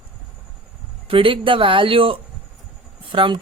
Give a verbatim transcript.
Predict the value from